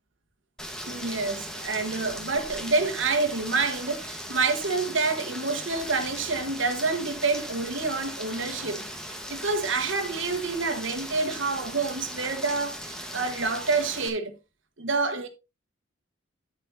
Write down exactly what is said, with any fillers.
Yes, and uh, but then I remind myself that emotional connection doesn't depend only on ownership, because I have lived in a rented ho- homes where the uh, laughter shared, the